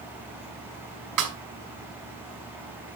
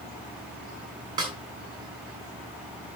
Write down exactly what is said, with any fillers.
(no speech)